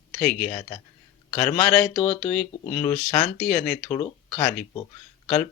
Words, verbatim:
થઈ ગયા હતા. ઘરમાં રહેતું હતું એક ઊંડું શાંતિ અને થોડો ખાલીપો.